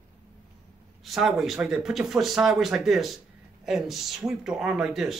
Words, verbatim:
Sideways, like that. Put your foot sideways like this and sweep the arm like this.